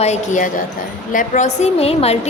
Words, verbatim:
किया जाता है। लेप्रोसी में मल्टी